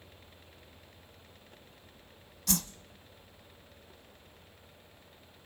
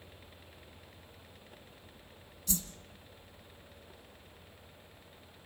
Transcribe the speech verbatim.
(no speech)